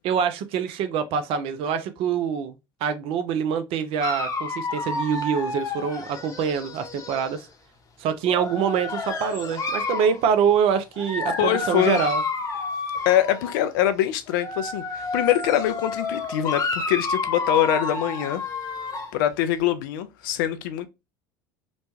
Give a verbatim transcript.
Eu acho que ele chegou a passar mesmo. Eu acho que o, a Globo ele manteve a consistência de Yu-Gi-Oh! Eles foram acompanhando as temporadas. Só que em algum momento só parou, né? Mas também parou, eu acho que a produção em geral. É, é porque era bem estranho, tipo assim. Primeiro que era meio contra-intuitivo, né? Porque eles tinham que botar o horário da manhã pra T V Globinho, sendo que muito.